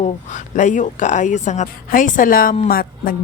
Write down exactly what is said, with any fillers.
layo kaayo sa nga. Hay salamat. Nag